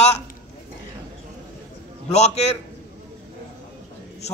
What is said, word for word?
ব্লকের